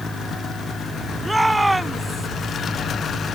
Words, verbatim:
Runs!